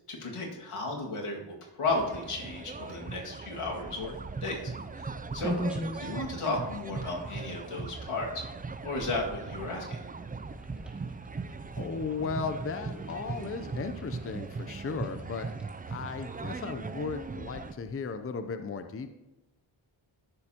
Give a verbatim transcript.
to predict how the weather will probably change over the next few hours or days. So, do you want to talk more about any of those parts? Or is that what you were asking? Well, that all is interesting for sure, but I guess I would like to hear a little bit more deep